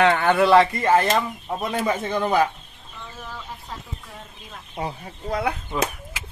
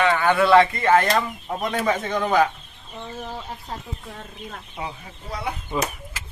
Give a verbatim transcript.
Nah, ada lagi ayam apa nih Mbak Sekono Mbak? Oh, F satu Gorilla. Oh, aku lah.